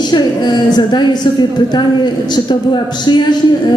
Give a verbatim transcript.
Dzisiaj zadaję sobie pytanie, czy to była przyjaźń